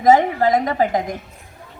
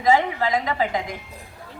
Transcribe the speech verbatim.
வழங்கப்பட்டது.